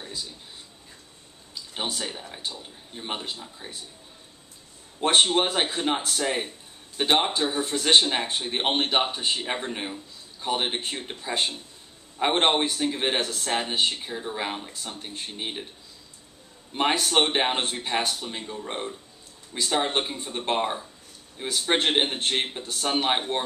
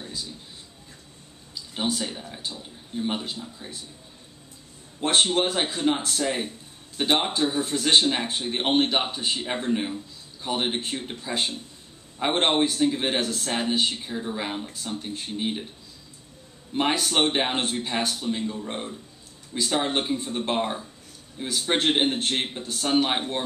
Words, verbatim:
crazy. Don't say that, I told her. Your mother's not crazy. What she was, I could not say. The doctor, her physician actually, the only doctor she ever knew, called it acute depression. I would always think of it as a sadness she carried around like something she needed. Mai slowed down as we passed Flamingo Road. We started looking for the bar. It was frigid in the Jeep, but the sunlight warmed